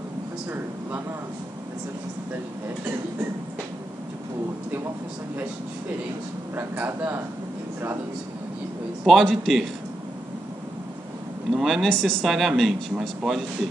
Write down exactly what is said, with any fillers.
Professor, lá na, nessa facilidade de hash ali, tipo, tem uma função de hash diferente para cada entrada do segundo nível? É isso? Pode ter. Não é necessariamente, mas pode ter.